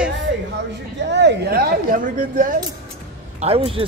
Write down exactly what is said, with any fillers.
Hey, how was your day? Yeah, you having a good day? I was just